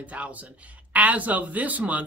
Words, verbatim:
thousand. As of this month,